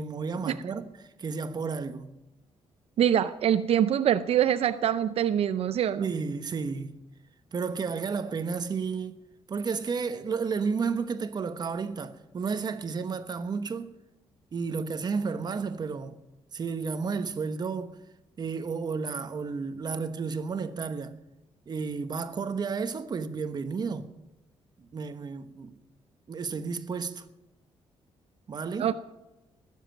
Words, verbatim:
me voy a matar, que sea por algo. Diga, el tiempo invertido es exactamente el mismo, ¿sí o no? Sí, sí, pero que valga la pena sí, porque es que lo- el mismo ejemplo que te colocaba ahorita, uno dice aquí se mata mucho y lo que hace es enfermarse, pero si digamos el sueldo eh, o, o la, o la retribución monetaria eh, va acorde a eso, pues bienvenido, me, me- estoy dispuesto, ¿vale? Ok,